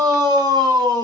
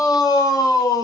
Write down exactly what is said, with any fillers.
Oh!